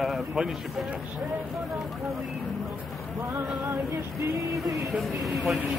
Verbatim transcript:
Fajniejszy pociąg. Fajniejszy.